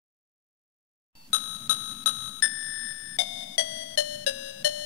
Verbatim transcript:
(no speech)